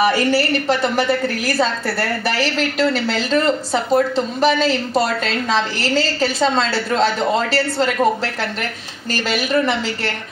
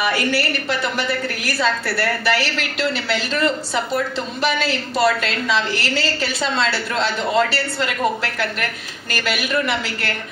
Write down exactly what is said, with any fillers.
ಇನ್ನೇನು ಇಪ್ಪತ್ತೊಂಬತ್ತಕ್ಕೆ ರಿಲೀಸ್ ಆಗ್ತಿದೆ. ದಯವಿಟ್ಟು ನಿಮ್ಮೆಲ್ಲರೂ ಸಪೋರ್ಟ್ ತುಂಬಾ ಇಂಪಾರ್ಟೆಂಟ್. ನಾವು ಏನೇ ಕೆಲಸ ಮಾಡಿದ್ರು ಅದು ಆಡಿಯನ್ಸ್ವರೆಗೆ ಹೋಗ್ಬೇಕಂದ್ರೆ ನೀವೆಲ್ಲರೂ ನಮಗೆ